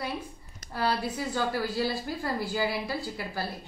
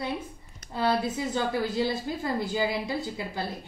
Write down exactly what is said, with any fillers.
Friends, uh, this is Doctor Vijayalakshmi from Vijaya Dental, Chikadpalli.